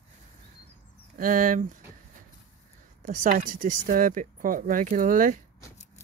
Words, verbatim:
Um, they say to disturb it quite regularly.